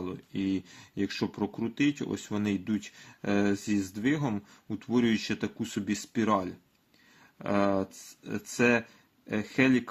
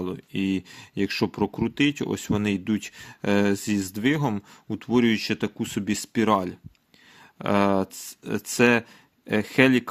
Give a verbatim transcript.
І якщо прокрутити, ось вони йдуть зі здвигом, утворюючи таку собі спіраль. Це Helical